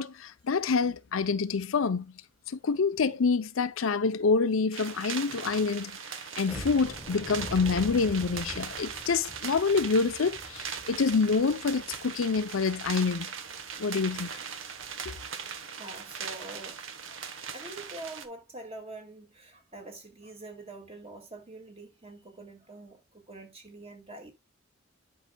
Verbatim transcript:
that held identity firm. So, cooking techniques that traveled orally from island to island and food become a memory in Indonesia. It's just not only beautiful, it is known for its cooking and for its island. What do you think? Yeah, so I think uh, what I love and diversity is uh, without a loss of unity and coconut, uh, coconut chili and rice.